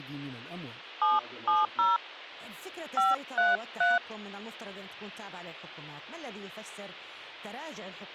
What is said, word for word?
من الأموال. فكرة السيطرة والتحكم من المفترض أن تكون تابعة للحكومات، ما الذي يفسر تراجع الحكومات